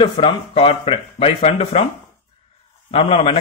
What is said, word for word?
from corporate by fund from நார்மலா நம்ம